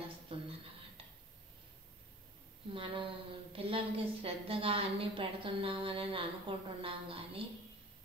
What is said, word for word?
వస్తుందన్నమాట. మనం పిల్లలకి శ్రద్ధగా అన్నీ పెడుతున్నామని అనుకుంటున్నాం, కానీ